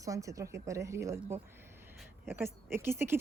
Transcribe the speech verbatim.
Сонце трохи перегрілось, бо якась, якісь такі